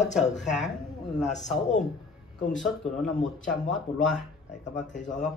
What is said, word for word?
trở kháng là sáu ôm, công suất của nó là một trăm oát một loa. Đấy, các bác thấy rõ góc